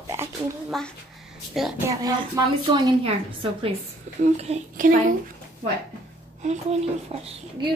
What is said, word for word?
back in my the area. Uh, Mommy's going in here, so please. Okay. Can Fine. I go? What? I'm going in first. You